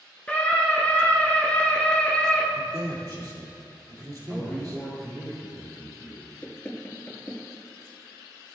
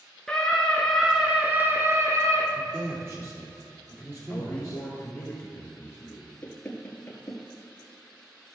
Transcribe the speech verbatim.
Very, she said. You can still Oh, read. s- more communicative than you.